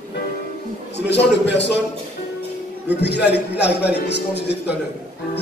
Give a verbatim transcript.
C'est le genre de personne, depuis qu'il arrive à l'église, comme je disais tout à l'heure,